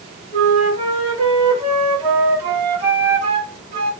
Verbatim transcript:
(no speech)